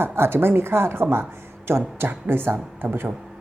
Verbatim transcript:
อาจจะไม่มีค่าเท่ากับหมาจรจัดโดยซ้ำท่านผู้ชม